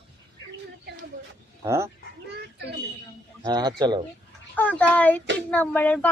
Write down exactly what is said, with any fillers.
হ্যাঁ হ্যাঁ হাত চালাও। ও তাই তিন নম্বরের